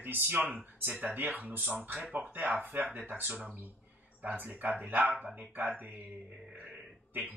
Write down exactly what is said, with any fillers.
répétition, c'est-à-dire nous sommes très portés à faire des taxonomies. Dans le cas de l'art, dans le cas des